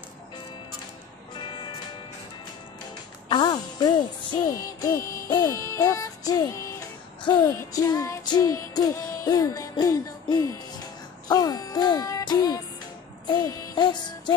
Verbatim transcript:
A, B, C, D, E, F, G, H, I, J, K, L, M, N, O, P, Q, R, S, T.